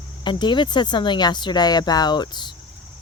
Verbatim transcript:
And David said something yesterday about